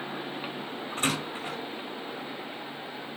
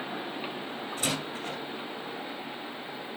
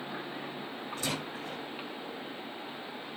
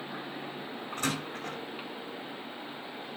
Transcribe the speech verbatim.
(no speech)